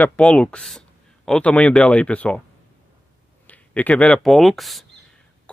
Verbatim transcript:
É Pollux. Olha o tamanho dela aí, pessoal. Echeveria Pollux.